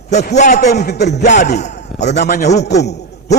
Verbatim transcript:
sesuatu yang mesti terjadi. Kalau namanya hukum,